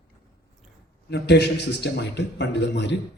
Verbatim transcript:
notation സിസ്റ്റമായിട്ട് പണ്ഡിതന്മാർ